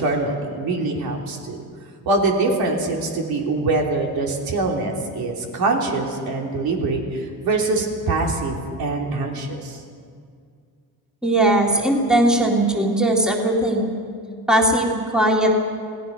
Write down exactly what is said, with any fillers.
journaling really helps too. While the difference seems to be whether the stillness is conscious and deliberate versus passive and anxious. Yes, intention changes everything. Passive, quiet